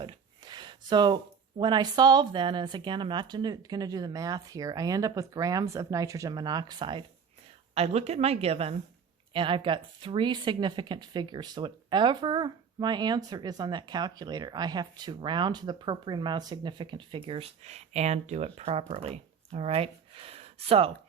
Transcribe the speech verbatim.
So when I solve then, as again, I'm not going to do the math here, I end up with grams of nitrogen monoxide. I look at my given, and I've got three significant figures. So whatever my answer is on that calculator, I have to round to the appropriate amount of significant figures and do it properly. All right. So